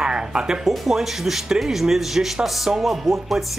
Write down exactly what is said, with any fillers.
Até pouco antes dos três meses de gestação, o aborto pode ser